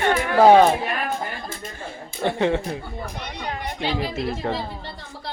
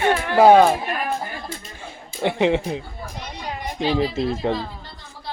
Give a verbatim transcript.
ਨਾ ਤੀਨ ਤੀਕਨ